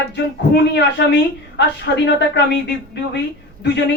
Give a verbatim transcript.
একজন খুনি আসামি আর স্বাধীনতাকামী বিপ্লবী দুজনেই